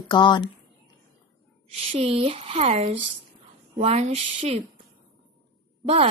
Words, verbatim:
con. She has one sheep, but